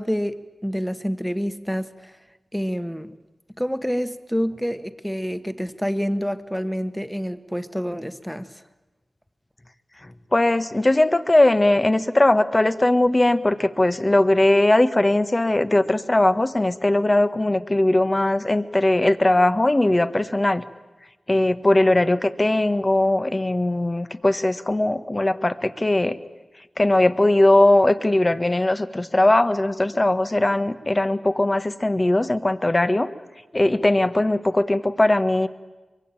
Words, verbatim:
de, de las entrevistas, em, ¿cómo crees tú que, que, que te está yendo actualmente en el puesto donde estás? Pues yo siento que en, e- en este trabajo actual estoy muy bien porque pues logré, a diferencia de, de otros trabajos, en este he logrado como un equilibrio más entre el trabajo y mi vida personal, eh, por el horario que tengo, em, que pues es como, como la parte que, que no había podido equilibrar bien en los otros trabajos. Los otros trabajos eran, eran un poco más extendidos en cuanto a horario, eh, y tenía pues muy poco tiempo para mí